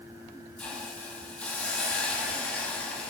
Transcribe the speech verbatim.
(no speech)